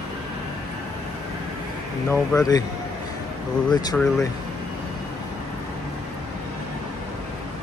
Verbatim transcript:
Nobody, literally.